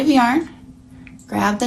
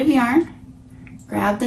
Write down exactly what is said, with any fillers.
yarn, grab the